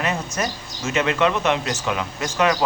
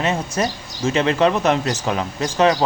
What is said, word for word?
হচ্ছে দুইটা বের করবো, তো আমি প্রেস করলাম। প্রেস করার পর